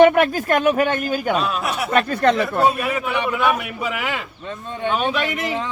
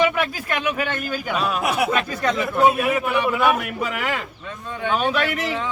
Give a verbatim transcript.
practice ਕਰ ਲਓ ਫਿਰ ਅਗਲੀ ਵਾਰੀ ਕਰਾਂਗੇ ਪ੍ਰੈਕਟਿਸ ਕਰ ਲਓ ਕਲੱਬ ਦਾ ਮੈਂਬਰ ਹੈ ਆਉਂਦਾ ਹੀ ਨਹੀਂ